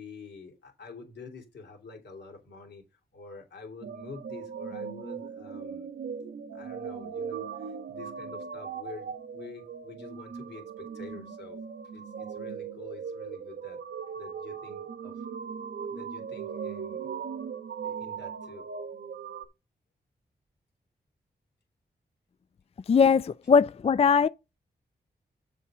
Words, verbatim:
I would do this to have like a lot of money, or I would move this, or I would um I don't know, you know, this kind of stuff. We're we we just want to be spectators. So it's it's really cool. It's really good that that you think of that you think in in that too. Yes, what what I